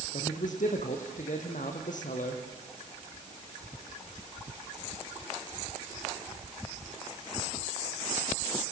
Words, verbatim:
but it was difficult to get him out of the cellar.